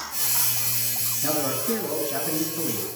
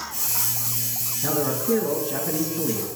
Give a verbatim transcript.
Now there are clear old Japanese beliefs